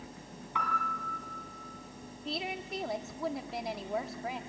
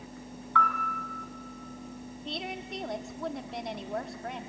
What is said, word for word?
Peter and Felix wouldn't have been any worse friends.